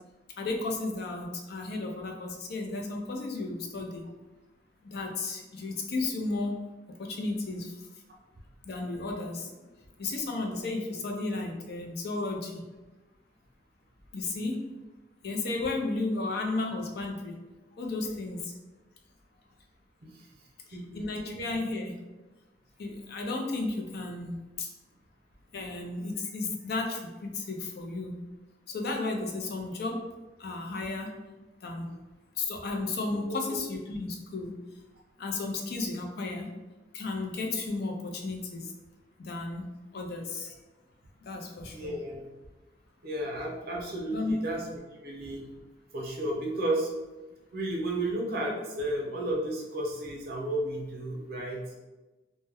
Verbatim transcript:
Are there courses that are ahead of other courses? Yes, there are some courses you study that you, it gives you more opportunities than the others. You see someone say if you study like uh, zoology, you see, you say where will you go? Animal husbandry, all those things. In Nigeria here, it, I don't think you can and it's, it's that lucrative for you. So that's why they say some job are higher than so um, some courses you do in school and some skills you acquire can get you more opportunities than others. That's for sure. Yeah, yeah, ab- absolutely. Um, That's really, really for sure. Because really, when we look at um, all of these courses and what we do, right?